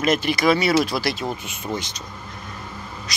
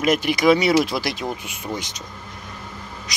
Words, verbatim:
блядь, рекламируют вот эти вот устройства.